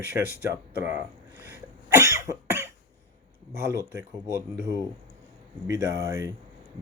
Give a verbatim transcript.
শেষ যাত্রা। ভালো থেকো বন্ধু, বিদায়।